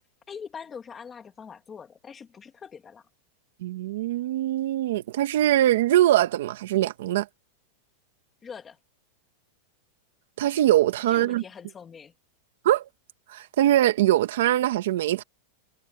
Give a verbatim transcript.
它一般都是按辣着方法做的，但是不是特别的辣。嗯，它是热的吗？还是凉的？热的。它是有汤儿的，这个问题很聪明。它是有汤儿的还是没汤？